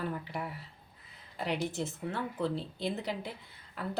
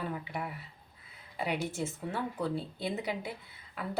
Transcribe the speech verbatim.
మనం అక్కడ రెడీ చేసుకుందాం కొన్ని, ఎందుకంటే అంత